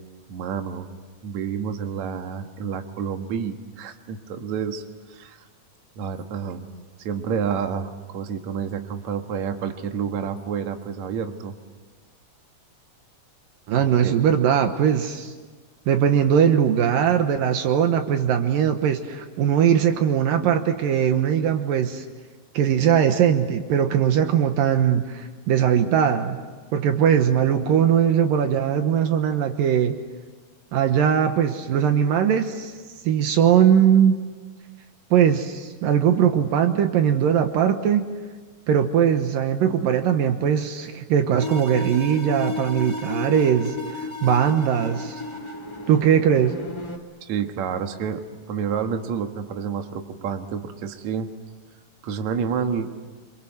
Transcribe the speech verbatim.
Mano, vivimos en la, en la Colombia, entonces, la verdad, siempre da cosito no irse a acampar por ahí a cualquier lugar afuera, pues abierto. Ah, no, eso es Eh, verdad, pues dependiendo del lugar, de la zona, pues da miedo, pues uno irse como a una parte que uno diga, pues que sí sea decente, pero que no sea como tan deshabitada, porque pues maluco uno irse por allá a alguna zona en la que haya, pues los animales sí son, pues algo preocupante dependiendo de la parte, pero pues a mí me preocuparía también pues que cosas como guerrilla, paramilitares, bandas. ¿Tú qué crees? sí, claro, es que a mí realmente es lo que me parece más preocupante, porque es que, pues un animal.